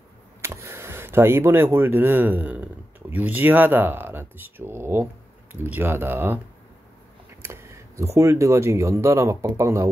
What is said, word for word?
자, 이번에 홀드는 유지하다 라는 뜻이죠. 유지하다. 그래서 홀드가 지금 연달아 막 빵빵 나오고